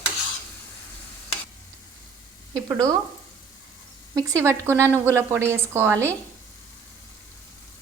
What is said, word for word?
ఇప్పుడు మిక్సీ పట్టుకున్న నువ్వుల పొడి వేసుకోవాలి.